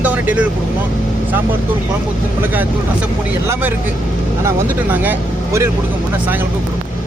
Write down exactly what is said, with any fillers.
வந்தவொடனே டெலிவரி கொடுக்கணும். சாம்பார் தூள், குழம்பு தூள், மிளகாய் தூள், ரசப்பொடி எல்லாமே இருக்குது. ஆனால் வந்துட்டு நாங்கள் கொரியர் கொடுக்க முடியல, சாயங்காலம் போய் கொடுப்போம்.